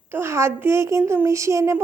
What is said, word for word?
তো হাত দিয়ে কিন্তু মিশিয়ে নেব।